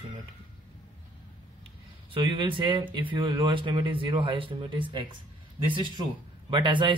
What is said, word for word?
limit. So you will say if your lowest limit is zero, highest limit is x. This is true, but as I